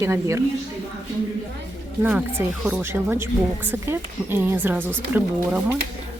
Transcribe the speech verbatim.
Набір. На акції хороші ланчбоксики, і зразу з приборами.